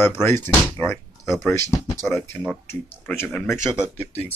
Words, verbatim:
vibration, right? Vibration, so that I cannot do vibration. And make sure that the things